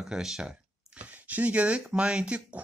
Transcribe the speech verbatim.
arkadaşlar. Şimdi gelelim manyetik